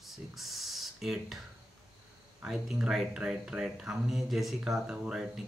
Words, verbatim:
six eight, I think right right right हमने जैसे कहा था वो राइट निकल